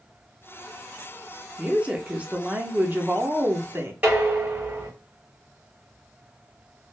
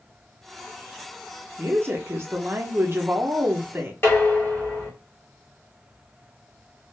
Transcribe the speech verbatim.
Music is the language of all things.